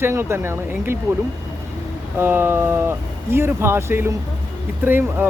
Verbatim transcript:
വിഷയങ്ങൾ തന്നെയാണ്. എങ്കിൽ പോലും ഈ ഒരു ഭാഷയിലും ഇത്രയും